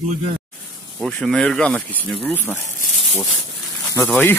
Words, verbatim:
В общем, на Иргановке сегодня грустно. Вот на двоих